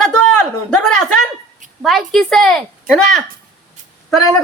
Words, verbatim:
তা দল দরবারে আছেন ভাই কিসে এনা তোরা